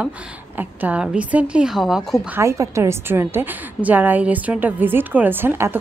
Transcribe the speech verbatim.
একটা রিসেন্টলি হওয়া খুব হাইপ একটা রেস্টুরেন্টে। যারা এই রেস্টুরেন্টটা ভিজিট করেছেন এত